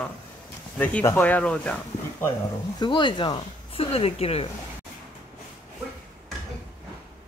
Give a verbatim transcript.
一歩やろうじゃん。一歩やろう。すごいじゃん。すぐできるよ。